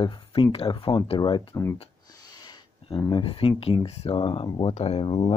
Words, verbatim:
I think I found the right and uh, my thinkings, uh, what I like.